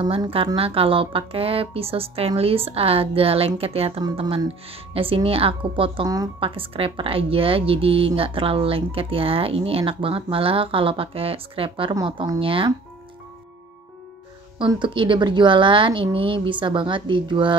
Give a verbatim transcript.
teman, karena kalau pakai pisau stainless agak lengket ya teman-teman. Nah sini aku potong pakai scraper aja, jadi nggak terlalu lengket ya. Ini enak banget malah kalau pakai scraper motongnya. Untuk ide berjualan ini bisa banget dijual